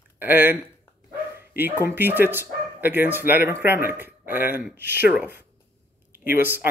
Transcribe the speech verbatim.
and he competed against Vladimir Kramnik and Shirov. He was